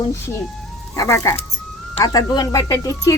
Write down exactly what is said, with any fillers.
दोनशे. हा बघा आता दोन बटाटे चिर